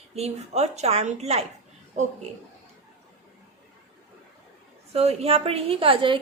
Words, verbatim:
live a charmed life. Okay, so यहाँ पर यही कहा जा रहा है